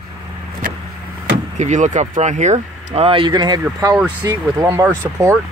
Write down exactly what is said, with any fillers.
If you look up front here, uh, you're going to have your power seat with lumbar support.